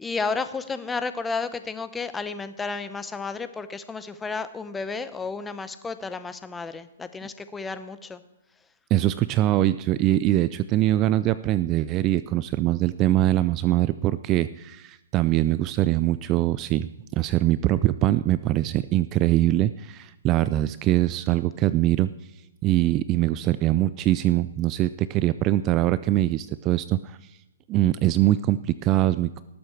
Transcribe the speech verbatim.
Y ahora justo me ha recordado que tengo que alimentar a mi masa madre porque es como si fuera un bebé o una mascota la masa madre. La tienes que cuidar mucho. Eso he escuchado y, yo- y, y de hecho he tenido ganas de aprender y de conocer más del tema de la masa madre porque también me gustaría mucho, sí, hacer mi propio pan. Me parece increíble. La verdad es que es algo que admiro y, y me gustaría muchísimo. No sé, te quería preguntar ahora que me dijiste todo esto. mm, Es muy complicado, es muy